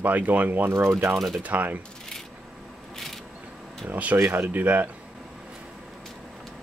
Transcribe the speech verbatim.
by going one row down at a time. And I'll show you how to do that.